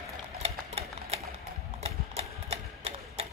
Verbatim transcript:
(no speech)